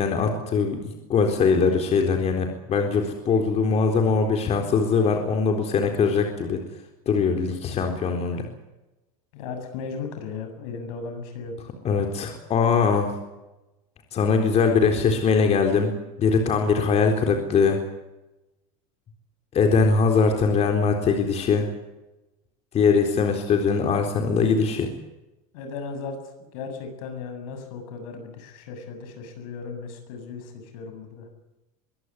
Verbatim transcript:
Yani attığı gol sayıları şeyler, yani bence futbolculuğu muazzam ama bir şanssızlığı var. Onu da bu sene kıracak gibi duruyor lig şampiyonluğuyla. Ya artık mecbur kırıyor ya. Elinde olan bir şey yok. Evet. Aa, sana güzel bir eşleşmeyle geldim. Biri tam bir hayal kırıklığı. Eden Hazard'ın Real Madrid'e gidişi. Diğeri ise Mesut Özil'in Arsenal'a gidişi. Eden Hazard gerçekten yani nasıl o kadar bir düşüş yaşadı şaşırıyorum. Mesut Özil'i seçiyorum burada.